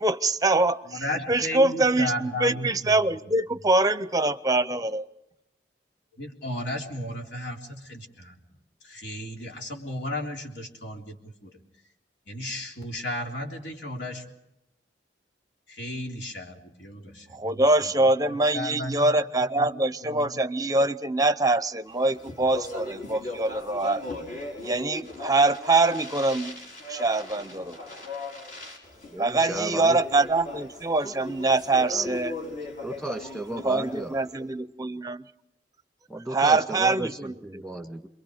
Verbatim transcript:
مشتبه بهش گفتم هیچ فکرش نباش دکو پاره میکنم فردا برام. این آرش معارفه حرف زد خیلی شهروند خیلی اصلا باورم نمیشد داشت تارگت میخوره، یعنی شو شهروند دک آرش خیلی شهر بود یارش. خدا شاده من یه یار قدر داشته باشم، یه یاری که نترسه مایکو باز کنه با خیال راحت، یعنی پر پر میکنم شهروندا رو. فقط یه یار قدر داشته باشم نترسه. دو تا اشتباه کردم. پر پر میکنم.